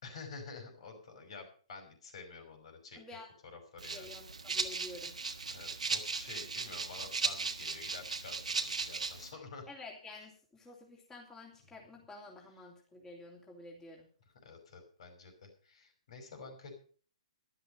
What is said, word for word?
O da ya, ben hiç sevmiyorum onların çektiği fotoğrafları ya. Kabul ediyorum. Evet, çok şey, bilmiyorum, bana dandik geliyor. Gider çıkartırım bir yerden sonra. Evet, yani s Sosofis'ten falan çıkartmak bana da daha mantıklı geliyor, onu kabul ediyorum. Evet, evet, bence de. Neyse ben ka